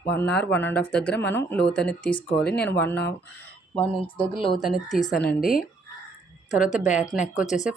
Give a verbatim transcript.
One hour one and half దగ్గర మనం లోతు అనేది తీసుకోవాలి. నేను వన్ వన్ ఇంచ్ దగ్గర లోతు అనేది తీసానండి. తర్వాత బ్యాక్ నెక్ వచ్చేసి